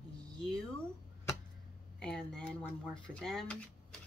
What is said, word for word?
you, and then one more for them.